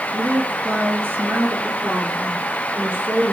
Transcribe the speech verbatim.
Blue flies smiled at the fly and said